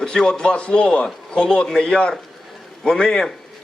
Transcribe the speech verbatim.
Оці от два слова «Холодний Яр», вони